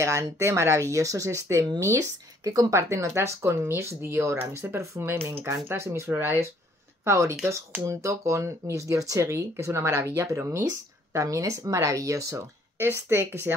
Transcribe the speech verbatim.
elegante, maravilloso es este Mist, que comparte notas con Miss Dior. A mí este perfume me encanta, es de mis florales favoritos junto con Miss Dior Cherry, que es una maravilla, pero Mist también es maravilloso. Este, que se llama